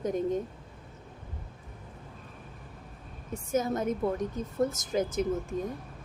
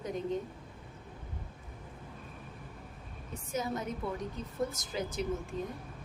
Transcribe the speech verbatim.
करेंगे। इससे हमारी बॉडी की फुल स्ट्रेचिंग होती है।